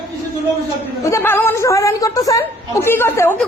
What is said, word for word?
ভালো মানুষ হয়রানি করতেছেন। ও কি করছে?